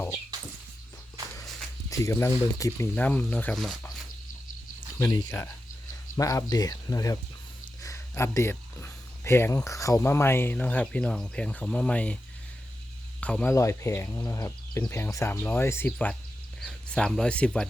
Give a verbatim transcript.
ที่กำลังเบิ่งคลิปนี้นำนะครับเนาะมื้อนี้ก็มาอัปเดตนะครับอัปเดตแผงเข้ามาใหม่นะครับพี่น้องแผงเข้ามาใหม่เข้ามาลอยแผงนะครับเป็นแผงสามร้อยสิบวัตต์สามร้อยสิบวัตต์